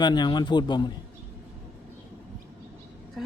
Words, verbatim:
วันยังวันพูดบ่มื้อนี้